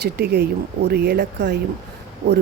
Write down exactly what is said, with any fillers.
சிட்டிகையும் ஒரு ஏலக்காயும் ஒரு